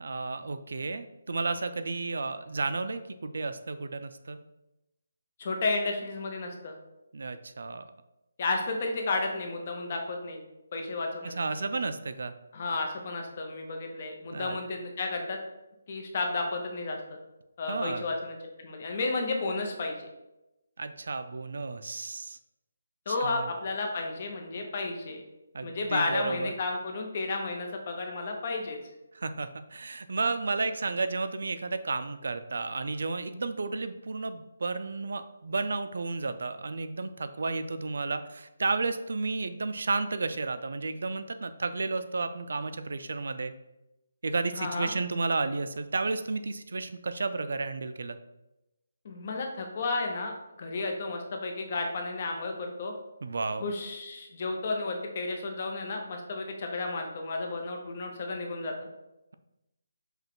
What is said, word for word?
अ, okay. तुम्हाला असं कधी अ, जाणवलंय की कुठे असतं, कुठे नसतं? छोट्या इंडस्ट्रीजमध्ये नसतं. अच्छा. ते असतं तरी ते काढत नाही. मुद्दामून दाखवत नाही. पैसे अच्छा, वाचवण्यासाठी. असं पण असतं का? हां, असं पण असतं. मी बघितलंय. अ, मुद्दामून ते काय करतात, की स्टाफ दाखवतच नाही जास्त अ, पैसे हां. वाचवण्याच्या चक्करमध्ये आणि मेन म्हणजे बोनस पाहिजे. अच्छा, बोनस. तो आ छान. आपल्याला पाहिजे म्हणजे पाहिजे. म्हणजे अगदी बारा महिने बरोबर. काम करून तेरा महिन्याचा पगार मला पाहिजेच. मग मला एक सांगा, जेव्हा तुम्ही एखादं काम करता आणि जेव्हा एकदम टोटली पूर्ण बर्न बर्नआउट होऊन जाता आणि एकदम थकवा येतो तुम्हाला, त्यावेळेस तुम्ही एकदम शांत कसे राहता? म्हणजे एकदम म्हणतात ना, थकलेलो असतो आपण कामाच्या प्रेशरमध्ये. एखादी हां, हां. सिच्युएशन तुम्हाला आली असेल, त्यावेळेस तुम्ही ती सिच्युएशन कशाप्रकारे हँडल केलात? मला थकवा आहे ना, घरी येतो मस्तपैकी गार पाण्याने अंघोळ करतो. वॉव! हुश जेवतो आणि वरती टेरेसवर जाऊन आहे ना, मस्तपैकी चकरा मारतो. माझं बर्नआउट-बिर्नआउट सगळं निघून जातं.